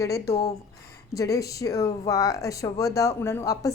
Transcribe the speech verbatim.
ਜਿਹੜੇ ਦੋ ਜਿਹੜੇ ਸ਼ ਵਾ ਸ਼ਬਦ ਆ ਉਹਨਾਂ ਨੂੰ ਆਪਸ